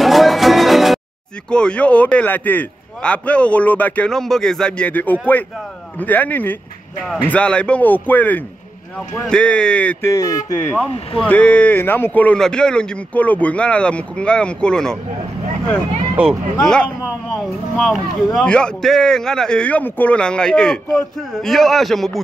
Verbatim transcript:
Siko yo obelate. Après au roloba ke nombo ke za bien de okwe. Ya nini? Nzala ibongo okwele ni. Te te te. Te na mukolo no bio longi mukolo boy ngana za mukungaya mukolo no. Oh. Nga. Yo te ngana yo mukolo na ngai eh. Yo age mubu